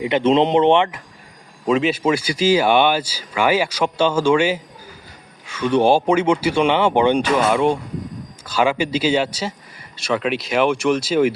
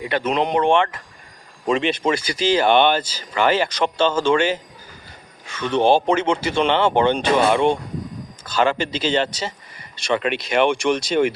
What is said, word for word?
এটা দু নম্বর ওয়ার্ড। পরিবেশ পরিস্থিতি আজ প্রায় এক সপ্তাহ ধরে শুধু অপরিবর্তিত না, বরঞ্চ আরও খারাপের দিকে যাচ্ছে। সরকারি খেয়াও চলছে ওই